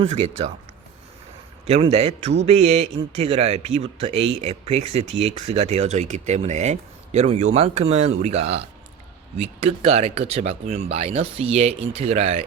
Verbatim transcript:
분수겠죠. 여러분들 두 배의 인테그랄 b부터 a fx dx가 되어져 있기 때문에 여러분 요만큼은 우리가 윗끝과 아래끝을 바꾸면 마이너스 이의 인테그랄